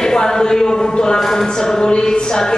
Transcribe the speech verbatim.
Quando io ho avuto la consapevolezza che